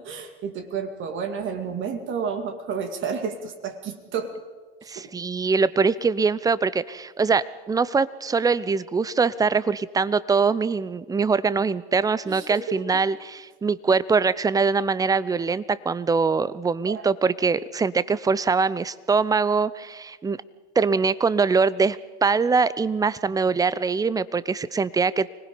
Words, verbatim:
Y tu cuerpo, bueno, es el momento, vamos a aprovechar estos taquitos. Sí, lo peor es que bien feo porque, o sea, no fue solo el disgusto de estar regurgitando todos mis, in- mis órganos internos, sino que al final mi cuerpo reacciona de una manera violenta cuando vomito porque sentía que forzaba mi estómago. M- Terminé con dolor de espalda y más hasta me dolía reírme porque se- sentía que